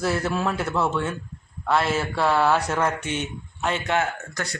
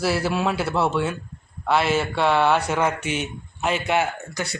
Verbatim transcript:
म्हणतात भाऊ बहीण आहे का असे राहते आहे का तसे